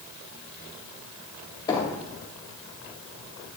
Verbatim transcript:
(no speech)